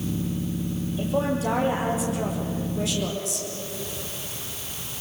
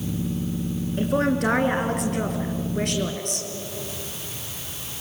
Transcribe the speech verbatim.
Inform Daria Alexandrovna where she orders.